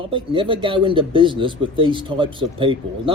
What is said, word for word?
Never go into business with these types of people.